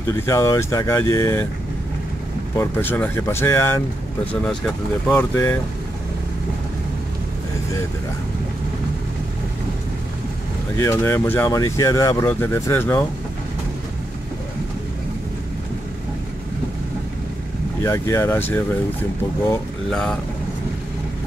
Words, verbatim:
Utilizado esta calle por personas que pasean, personas que hacen deporte, etcétera. Aquí donde vemos ya a mano izquierda, brotes de fresno. Y aquí ahora se reduce un poco la